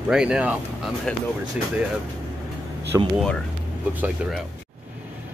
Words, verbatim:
Right now, I'm heading over to see if they have some water. Looks like they're out.